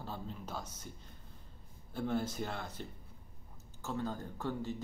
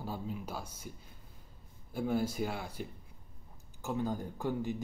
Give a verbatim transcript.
ad aumentarsi. E bene sì ragazzi, come andate? Condividete